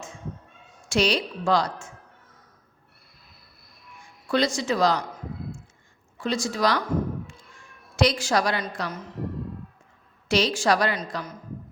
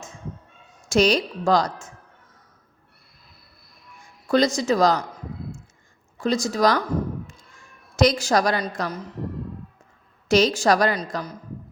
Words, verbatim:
take bath. குளிச்சிட்டு வா குளிச்சிட்டு வா take shower and come take shower and come.